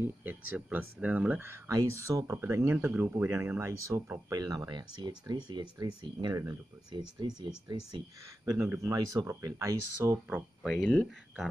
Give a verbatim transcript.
H plus. ഇതിനെ നമ്മൾ ഐസോ propyl, ഇങ്ങനത്തെ ഗ്രൂപ്പ് വരികയാണെങ്കിൽ നമ്മൾ ഐസോ പ്രൊപ്പൈൽ എന്നാണ് പറയുക. C H three C H three C ഇങ്ങനെ വരുന്ന group, C H three C H three C വരുന്ന ഗ്രൂപ്പ് നമ്മൾ ഐസോ പ്രൊപ്പൈൽ. ഐസോ പ്രൊപ്പൈൽ